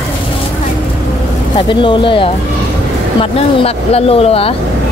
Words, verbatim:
ขายเป็นโลเลยอ่ะมัดนึงมัดละโลแล้ววะ